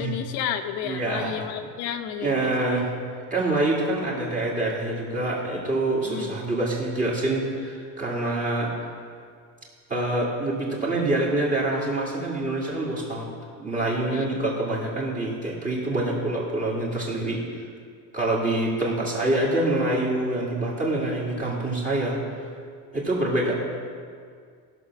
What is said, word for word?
Indonesia gitu ya, Iya. lagi melenggang lagi Ya, gitu. kan Melayu itu kan ada daerah-daerahnya juga, itu susah Hmm. juga sih jelasin karena eh, lebih tepatnya dialeknya daerah masing-masing kan di Indonesia kan luas banget. Melayunya juga Hmm. kebanyakan di Kepri itu banyak pulau-pulaunya tersendiri. Kalau di tempat saya aja Melayu yang di Batam dengan yang di kampung saya itu berbeda.